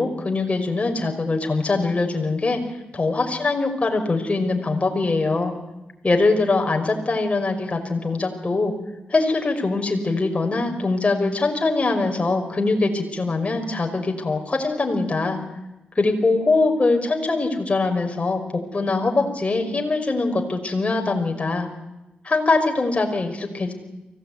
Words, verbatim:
근육에 주는 자극을 점차 늘려주는 게 더 확실한 효과를 볼 수 있는 방법이에요. 예를 들어 앉았다 일어나기 같은 동작도 횟수를 조금씩 늘리거나 동작을 천천히 하면서 근육에 집중하면 자극이 더 커진답니다. 그리고 호흡을 천천히 조절하면서 복부나 허벅지에 힘을 주는 것도 중요하답니다. 한 가지 동작에 익숙해지